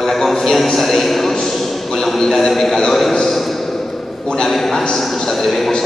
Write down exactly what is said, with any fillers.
la confianza de hijos, con la unidad de pecadores, una vez más nos atrevemos a